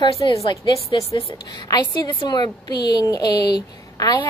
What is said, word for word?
person is like this, this, this. I see this more being a, I